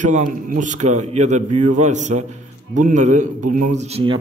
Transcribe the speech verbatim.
olan muska ya da büyü varsa bunları bulmamız için yap